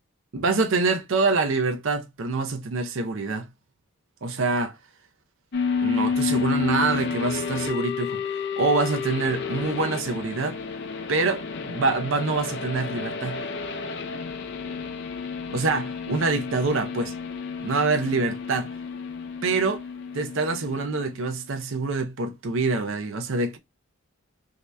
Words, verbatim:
Vas a tener toda la libertad, pero no vas a tener seguridad. O sea, no te aseguro nada de que vas a estar segurito, hijo. O vas a tener muy buena seguridad, pero va- va- no vas a tener libertad. O sea, una dictadura, pues. No va a haber libertad. Pero te están asegurando de que vas a estar seguro de por tu vida, güey. O sea, de que